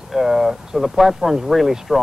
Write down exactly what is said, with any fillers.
Uh, so the platform's really strong.